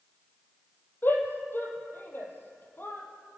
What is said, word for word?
Fifty peanuts. Put